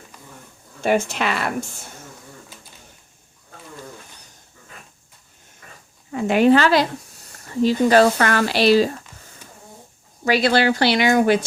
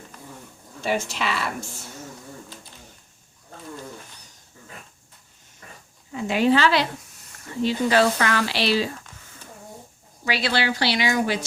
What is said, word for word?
those tabs. And there you have it. You can go from a regular planner with